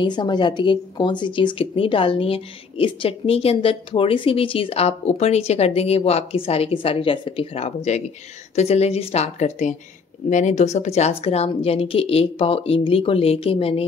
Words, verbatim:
नहीं समझ आती कि कौन सी चीज़ कितनी डालनी है। इस चटनी के अंदर थोड़ी सी भी चीज़ आप ऊपर नीचे कर देंगे वो आपकी सारी की सारी रेसिपी ख़राब हो जाएगी। तो चलें जी स्टार्ट करते हैं। मैंने दो सौ पचास ग्राम यानी कि एक पाव इमली को लेके मैंने